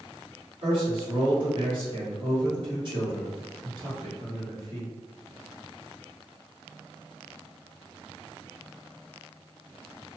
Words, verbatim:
Ursus rolled the bearskin over the two children and tucked it under their feet.